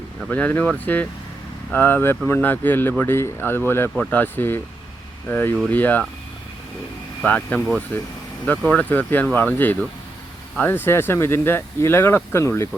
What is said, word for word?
അപ്പോൾ ഞാൻ അതിന് കുറച്ച് വേപ്പമണ്ണാക്ക്, എല്ലുപൊടി, അതുപോലെ പൊട്ടാഷ്, യൂറിയ, ഫാക്ടംബോസ് ഇതൊക്കെ കൂടെ ചേർത്ത് ഞാൻ വളം ചെയ്തു. അതിനുശേഷം ഇതിൻ്റെ ഇലകളൊക്കെ നുള്ളിക്കൊടുത്തു.